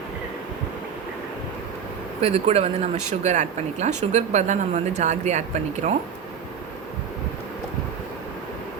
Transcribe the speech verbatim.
இப்போ இது கூட வந்து நம்ம சுகர் ஆட் பண்ணிக்கலாம். சுகருக்கு பதிலாக நம்ம வந்து ஜாகரி ஆட் பண்ணிக்கிறோம்.